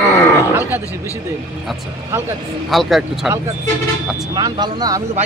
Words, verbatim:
হালকা দিছি, বেশি দেই। আচ্ছা, হালকা দিছি, হালকা একটু ছাড়। আচ্ছা, মান ভালো না, আমি তো